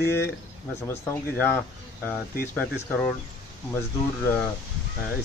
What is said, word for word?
ये मैं समझता हूँ कि जहाँ तीस पैंतीस करोड़ मजदूर